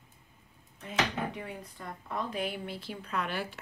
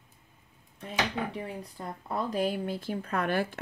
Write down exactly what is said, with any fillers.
I have been doing stuff all day, making product.